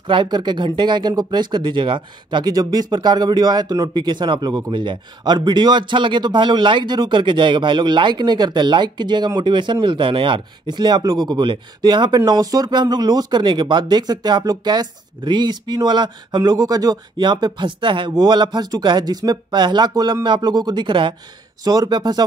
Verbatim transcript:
Subscribe करके घंटे का आइकन को प्रेस कर दीजिएगा ताकि जब भी इस प्रकार का वीडियो आए तो नोटिफिकेशन आप लोगों को मिल जाए। और वीडियो अच्छा लगे तो भाई लोग लाइक जरूर करके जाएगा। भाई लोग लाइक नहीं करते, लाइक कीजिएगा, मोटिवेशन मिलता है ना यार, इसलिए आप लोगों को बोले। तो यहाँ पे नौ सौ रुपये हम लोग लूज करने के बाद देख सकते हैं आप लोग कैश री स्पिन वाला हम लोगों का जो यहाँ पे फंसता है वो वाला फंस चुका है, जिसमें पहला कॉलम में आप लोगों को दिख रहा है सौ रुपया फंसा